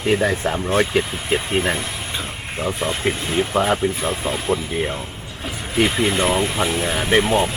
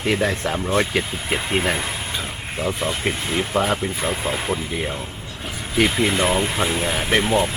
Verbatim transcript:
ที่ได้สามร้อยเจ็ดสิบเจ็ดที่นั่งสสเขตสีฟ้าเป็นสสคนเดียวที่พี่น้องพังงาได้มอบ